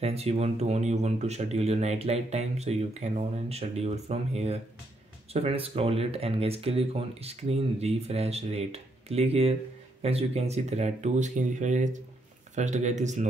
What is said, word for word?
Then you want to on, you want to schedule your night light time, so you can on and schedule from here. So friends, scroll it and guys click on screen refresh rate. Click here. As you can see, there are two screen refresh rates. First guys is no